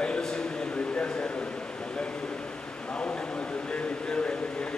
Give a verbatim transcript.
ಬಯಲು ಸೀಮೆಯಲ್ಲಿ ವ್ಯತ್ಯಾಸ ಇರೋದು. ಹಾಗಾಗಿ ನಾವು ನಿಮ್ಮ ಜೊತೆ ಇದ್ದೇವೆ ಅಂತ ಹೇಳಿ